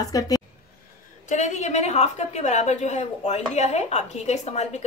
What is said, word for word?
करते हैं। चलिए जी, ये मैंने हाफ कप के बराबर जो है वो ऑयल लिया है। आप घी का इस्तेमाल भी